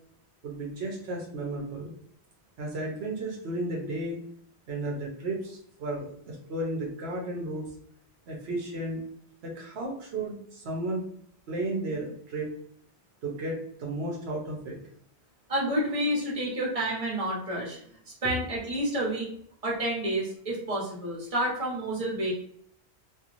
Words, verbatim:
would be just as memorable as the adventures during the day and are the trips for exploring the garden routes efficient. Like how should someone plan their trip to get the most out of it? A good way is to take your time and not rush. Spend at least a week or ten days if possible. Start from Mosul Bay